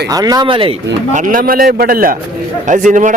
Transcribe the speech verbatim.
അണ്ണാമലൈ അണ്ണാമലൈ ഇവിടെ അല്ല, അത് സിനിമ